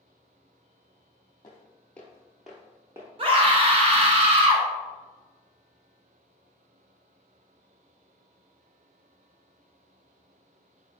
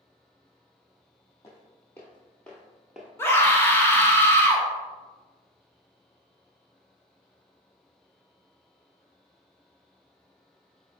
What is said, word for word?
(no speech)